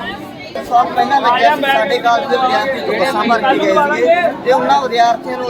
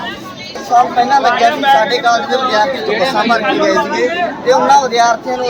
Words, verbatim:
ਸਾਲ ਪਹਿਲਾਂ ਲੱਗਿਆ ਸੀ ਸਾਡੇ ਕਾਲਜ ਦੇ ਵਿਦਿਆਰਥੀ ਤੋਂ ਬੱਸਾਂ ਭਰ ਕੇ ਗਏ ਸੀਗੇ ਤੇ ਉਹਨਾਂ ਵਿਦਿਆਰਥੀਆਂ ਨੂੰ